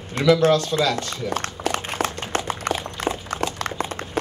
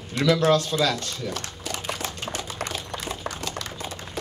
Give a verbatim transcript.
Remember us for that. Yeah.